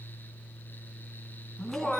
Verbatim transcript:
What?